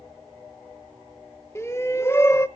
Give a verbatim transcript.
(no speech)